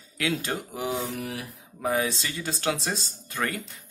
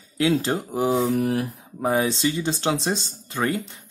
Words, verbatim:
into um, my C G distance is three.